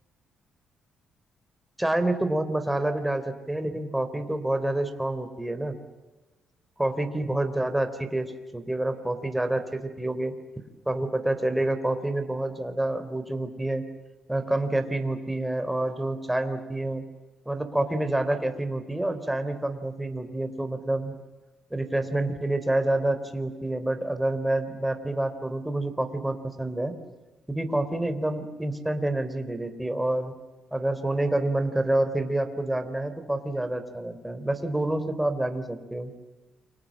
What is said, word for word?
चाय में तो बहुत मसाला भी डाल सकते हैं, लेकिन कॉफी तो बहुत ज्यादा स्ट्रांग होती है ना। कॉफी की बहुत ज्यादा अच्छी टेस्ट होती है। अगर आप कॉफी ज्यादा अच्छे से पियोगे तो आपको पता चलेगा कॉफी में बहुत ज्यादा वो जो होती है अ, कम कैफीन होती है। और जो चाय होती है, मतलब कॉफी में ज्यादा कैफीन होती है और चाय में कम कैफीन होती है। तो मतलब रिफ्रेशमेंट के लिए चाय ज़्यादा अच्छी होती है। बट अगर मैं मैं अपनी बात करूँ तो मुझे कॉफ़ी बहुत पसंद है, क्योंकि कॉफ़ी ने एकदम इंस्टेंट एनर्जी दे देती है। और अगर सोने का भी मन कर रहा है और फिर भी आपको जागना है तो कॉफ़ी ज़्यादा अच्छा रहता है। वैसे दोनों से तो आप जाग ही सकते हो।